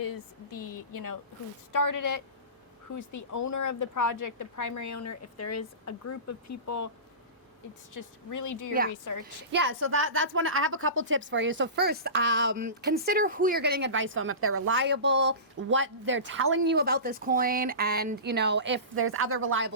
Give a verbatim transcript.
is the, you know, who started it, who's the owner of the project, the primary owner, if there is a group of people. It's just really do your yeah. research. Yeah, so that that's one. I have a couple tips for you. So first, um, consider who you're getting advice from, if they're reliable, what they're telling you about this coin, and, you know, if there's other reliable